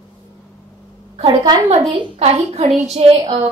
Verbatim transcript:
खडकांमधील काही खनिजे